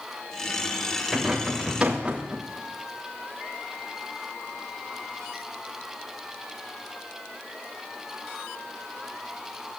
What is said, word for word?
(no speech)